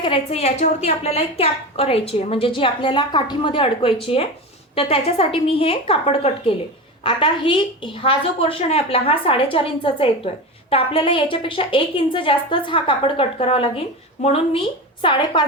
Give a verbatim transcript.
करायचं आहे, याच्यावरती आपल्याला एक कॅप करायची आहे, म्हणजे जी आपल्याला काठीमध्ये अडकवायची आहे. तर त्याच्यासाठी मी हे कापड कट केले. आता ही हा जो पोर्शन आहे आपला हा साडेचार इंचाचा येतोय, तर आपल्याला याच्यापेक्षा एक इंच जास्तच हा कापड कट करावा लागेल, म्हणून मी साडेपाच